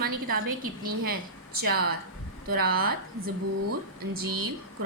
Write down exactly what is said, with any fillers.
आसमानी किताबें कितनी हैं? चार। तौरात, ज़बूर, इंजील,